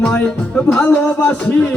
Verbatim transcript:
তোমায় ভালোবাসি।